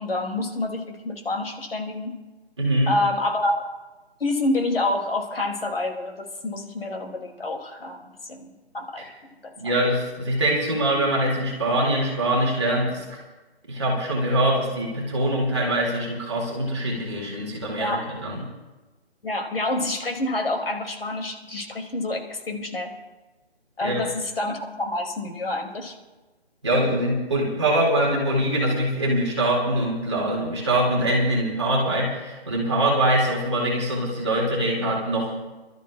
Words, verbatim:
Und da musste man sich wirklich mit Spanisch verständigen. Mhm. Ähm, aber fließend bin ich auch auf keinster Weise. Das muss ich mir dann unbedingt auch äh, ein bisschen aneignen. Ja, das, also ich denke zumal, wenn man jetzt in Spanien Spanisch lernt, das, ich habe schon gehört, dass die Betonung teilweise schon krass unterschiedlich ist in Südamerika ja. dann. Ja, ja, und sie sprechen halt auch einfach Spanisch, die sprechen so extrem schnell. Äh, ja. Das ist damit auch am meisten Mühe eigentlich. Ja, und in Paraguay und in Bolivien, das liegt eben im Starten und, Starten und Enden in Paraguay. Und in Paraguay ist es oft mal wirklich so, dass die Leute reden halt noch